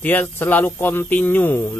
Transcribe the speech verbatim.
dia selalu continue